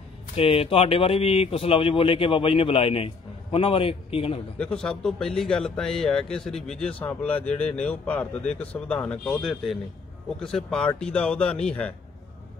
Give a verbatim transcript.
ਤੇ ਤੁਹਾਡੇ ਬਾਰੇ ਵੀ ਕੁਝ ਲਫ਼ਜ਼ ਬੋਲੇ ਕਿ ਬਾਬਾ ਜੀ ਨੇ ਬੁਲਾਏ ਨੇ, ਉਹਨਾਂ ਬਾਰੇ ਕੀ ਕਹਿਣਾ ਤੁਹਾਡਾ? ਦੇਖੋ, ਸਭ ਤੋਂ ਪਹਿਲੀ ਗੱਲ ਤਾਂ ਇਹ ਹੈ ਕਿ ਸ੍ਰੀ ਵਿਜੇ ਸਾਂਪਲਾ ਜਿਹੜੇ ਨੇ ਉਹ ਭਾਰਤ ਦੇ ਇੱਕ ਸੰਵਿਧਾਨਕ ਅਹੁਦੇ ਤੇ ਨੇ, ਉਹ ਕਿਸੇ ਪਾਰਟੀ ਦਾ ਅਹੁਦਾ ਨਹੀਂ ਹੈ।